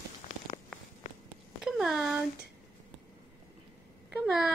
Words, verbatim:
Come out. Come out.